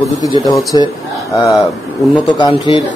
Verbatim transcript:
পদ্ধতি যেটা হচ্ছে উন্নত কান্ট্রির